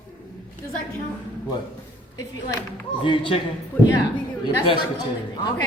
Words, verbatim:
Does that count? What? If you like. If you eat chicken? Well, yeah. You're that's pescatarian. Like okay.